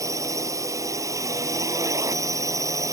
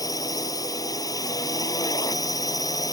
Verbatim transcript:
(no speech)